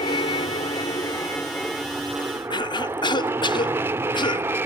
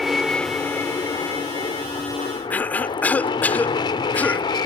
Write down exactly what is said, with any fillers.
(no speech)